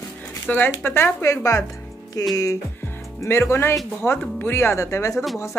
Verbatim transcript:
so guys, पता है आपको एक बात कि मेरे को ना एक बहुत बुरी आदत है, वैसे तो बहुत